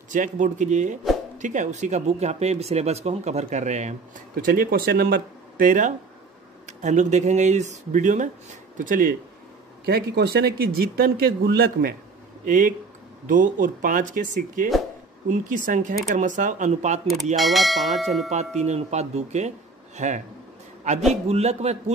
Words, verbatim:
Check board कीजिए, ठीक है, उसी का बुक यहाँ पे सिलेबस को हम कवर कर रहे हैं। तो चलिए क्वेश्चन नंबर तेरह हम लोग देखेंगे इस वीडियो में। तो चलिए क्या है कि क्वेश्चन है कि जीतन के गुल्लक में एक, दो और पाँच के सिक्के उनकी संख्याएं क्रमशः अनुपात में दिया हुआ पाँच अनुपात तीन अनुपात दो के है। यदि गुल्लक में कुल